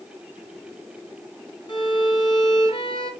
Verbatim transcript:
(no speech)